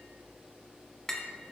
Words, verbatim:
(no speech)